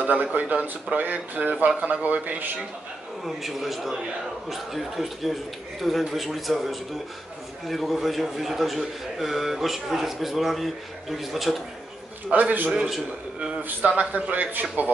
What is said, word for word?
Daleko idący projekt, walka na gołe pięści? No, mi się wydaje, że tak. To jest takie, to jest takie, to jest jak wiesz, ulica, wiesz, to niedługo wejdzie, wyjdzie tak, że e, gość wyjdzie z baseballami, drugi z maczetą. Ale wiesz, w Stanach ten projekt się powodzi.